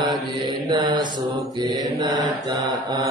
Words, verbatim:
เนนะสุเกนะตะ